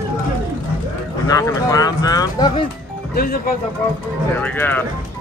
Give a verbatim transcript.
We're knocking the clowns down. Here we go.